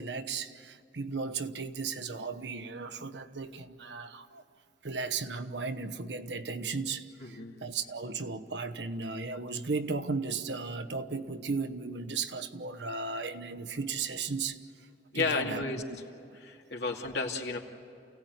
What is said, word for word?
relax. People also take this as a hobby uh, so that they can uh, relax and unwind and forget their tensions. That's also a part. And uh, yeah, it was great talking this uh, topic with you, and we will discuss more uh, in, in the future sessions. Till Yeah, then, have a anyways, it was fantastic, you know,